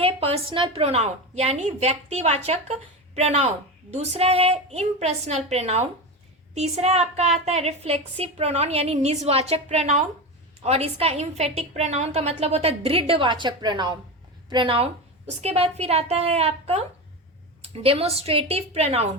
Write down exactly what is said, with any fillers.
है personal pronoun यानी व्यक्तिवाचक pronoun, दूसरा है इम्पर्सनल प्रोनाउन, तीसरा आपका आता है रिफ्लेक्सिव प्रोनाउन यानी निजवाचक प्रोनाउन, और इसका इम्फेटिक प्रोनाउन का मतलब होता है दृढ़वाचक प्रोनाउन प्रोनाउन उसके बाद फिर आता है आपका डेमोस्ट्रेटिव प्रोनाउन